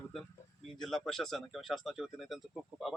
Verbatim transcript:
मी जिल्हा प्रशासन किंवा शासनाच्या वतीने त्यांचं खूप खूप आभार